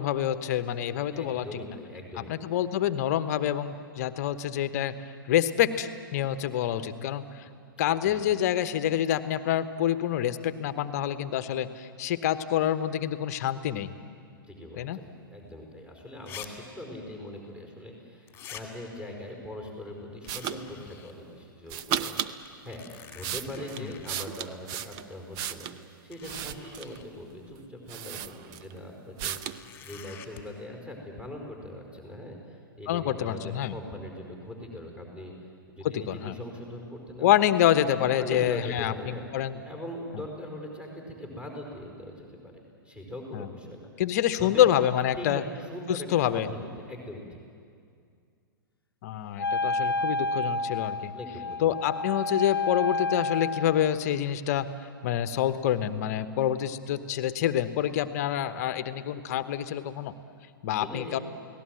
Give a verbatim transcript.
ভাবে হচ্ছে মানে এভাবে তো বলা ঠিক একদমই না। না, একদমই না। আপনাকে বলতে হবে নরমভাবে এবং যাতে হচ্ছে যে এটা রেসপেক্ট নিয়ে হচ্ছে বলা উচিত। কারণ কাজের যে জায়গায় সে জায়গায় যদি আপনি আপনার পরিপূর্ণ রেসপেক্ট না পান তাহলে কিন্তু আসলে সে কাজ করার মধ্যে কিন্তু কোনো শান্তি নেই। ঠিকই তাই না? বলেছেন। একদমই তাই। আসলে আমার ক্ষেত্রেও আমি এটাই মনে করি আসলে কাজের জায়গায় পরস্পরের প্রতি সম্মান বোধ থাকা অনেক বেশি জরুরি। হ্যাঁ, হতে পারে যে আমার দ্বারা হয়তো কাজটা হচ্ছে না। সেটা শান্তিতে আমাকে বলবে। চুপচাপ ঠান্ডা মাথায় বলবে যে, "না, আপনাকে যে দায়িত্বগুলা দেয়া আছে আপনি পালন করতে পারছেন না, হ্যাঁ? এটা পালন করতে কিন্তু পারছেন, আমাদের হ্যাঁ। কোম্পানির জন্য ক্ষতিকারক। আপনি যদি ক্ষতিকর, নিজেকে হ্যাঁ। সংশোধন করতে না ওয়ার্নিং পারেন" দেওয়া যেতে পারে যে, ওয়ার্নিং দেওয়া যেতে হ্যাঁ, আপনি পারে, হ্যাঁ। করেন এবং হুম। দরকার হলে চাকরি থেকে বাদও দিয়ে দেওয়া যেতে পারে। সেটাও কোনো হ্যাঁ। বিষয় না। কিন্তু সেটা তবে সুন্দরভাবে মানে একটা এইটা সুন্দর একটা সুস্থভাবে। পদ্ধতিতে একদমই ঠিক। আ এটা তো আসলে খুবই দুঃখজনক ছিল আরকি। অনেক তো দুঃখজনক। আপনি হচ্ছে যে পরবর্তীতে আসলে কিভাবে হচ্ছে এই জিনিসটা মানে সলভ করে নেন? মানে পরবর্তীতে সেটা ছেড়ে দেন। পরে কি আপনি আর আর এটা নিয়ে কোন খারাপ লেগেছিল কখনো? বা আপনি কা লেগেছে।